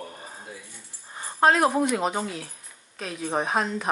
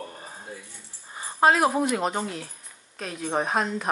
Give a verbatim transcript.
啊！呢、這個風扇我中意，記住佢 Hunter。